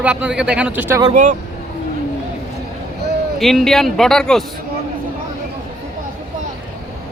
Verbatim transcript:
আপনাদেরকে দেখানোর চেষ্টা করব ইন্ডিয়ান বর্ডার ক্রস।